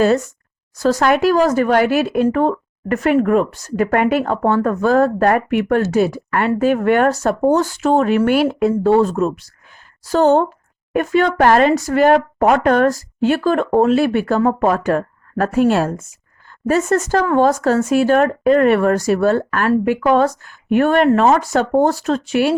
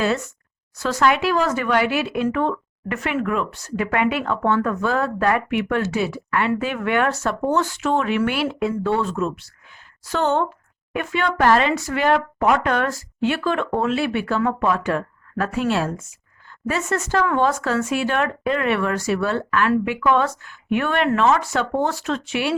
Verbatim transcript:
is, society was divided into different groups depending upon the work that people did, and they were supposed to remain in those groups. So, if your parents were potters, you could only become a potter, nothing else. This system was considered irreversible, and because you were not supposed to change